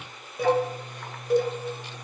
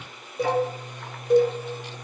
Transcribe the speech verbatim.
(no speech)